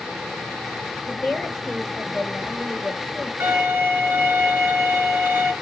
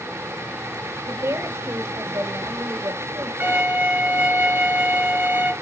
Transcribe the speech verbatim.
The barricades have been manually replaced.